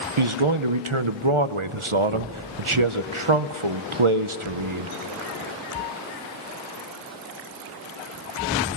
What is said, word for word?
She's going to return to Broadway this autumn, and she has a trunk full of plays to read.